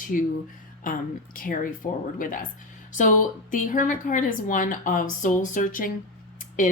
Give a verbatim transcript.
to um, carry forward with us. So the Hermit card is one of soul searching.